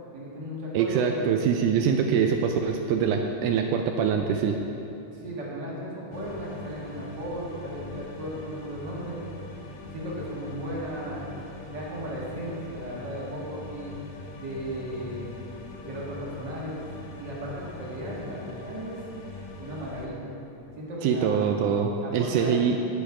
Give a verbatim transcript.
Exacto, sí, sí, yo siento que eso pasó después de la, en la cuarta pa'lante, sí. Sí, la primera canción son buenas, sale John Paul, sale ya todo, no recuerdo el nombre, siento que son muy buenas, le dan como la esencia, la verdad, de Bucky, de, de los otros personajes, y aparte la calidad de la película es una maravilla. Siento que Sí, la, todo, todo. El la C G I,